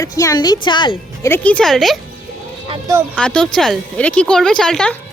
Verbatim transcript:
কি আনলি? চাল। এটা কি চাল রে? আতপ। আতপ চাল। এটা কি করবে চালটা?